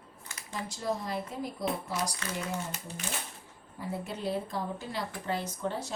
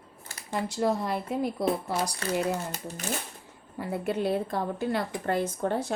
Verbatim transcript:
కంచిలో అయితే మీకు కాస్ట్ వేరే ఉంటుంది, మన దగ్గర లేదు కాబట్టి నాకు ప్రైస్ కూడా